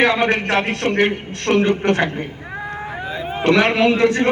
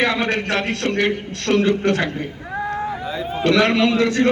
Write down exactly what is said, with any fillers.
আমাদের জাতির সঙ্গে সংযুক্ত থাকবে। তোমার মন্ত্র ছিল